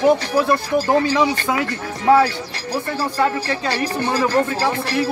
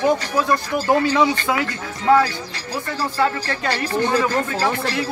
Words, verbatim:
pouco, pois eu estou dominando sangue. Mas vocês não sabem o que é isso, mano. Eu vou brigar contigo.